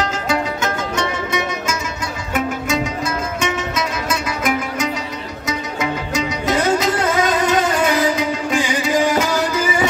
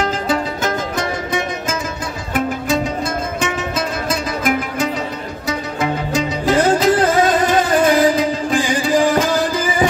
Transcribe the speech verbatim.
(no speech)